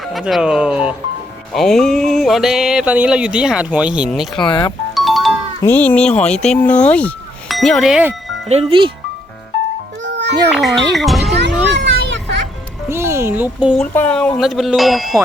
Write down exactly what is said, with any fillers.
เจ้าโอ้เอาเดตอนนี้เราอยู่ที่หาดหัวหินนะครับนี่มีหอยเต็มเลยนี่เอาเดเอาเดดูดิเนี่ยหอยหอยเต็มเลยนี่รูปูหรือเปล่าน่าจะเป็นรูหอย